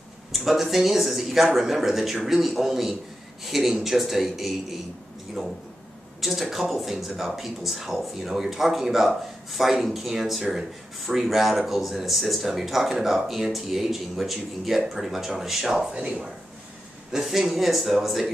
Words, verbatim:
But the thing is, is that you got to remember that you're really only hitting just a, a, a, you know, just a couple things about people's health. You know, you're talking about fighting cancer and free radicals in a system. You're talking about anti-aging, which you can get pretty much on a shelf anywhere. The thing is, though, is that